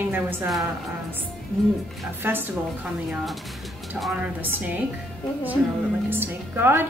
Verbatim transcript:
There was a, a, a festival coming up to honor the snake, mm-hmm. so like a snake god.